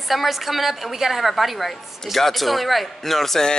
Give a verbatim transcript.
Summer's coming up and we gotta have our body rights. It's, Got to. It's only right. You know what I'm saying?